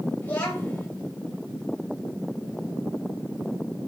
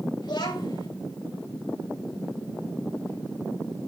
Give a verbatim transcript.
Yes.